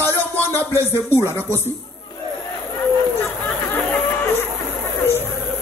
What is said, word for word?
Ayo mwana blaze boula na kosi.